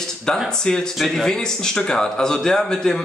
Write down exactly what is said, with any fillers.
Dann zählt, wer die wenigsten Stücke hat. Also der mit dem